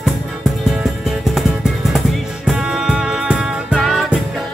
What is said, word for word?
(no speech)